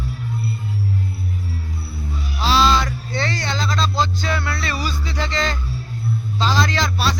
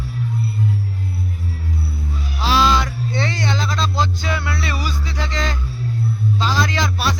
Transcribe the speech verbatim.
আর এই এলাকাটা পড়ছে মেনলি উস্তি থেকে বাগারিয়ার পাশে